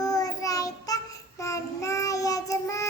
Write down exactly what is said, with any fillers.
ರೈತ ನನ್ನ ಯಜಮಾನ.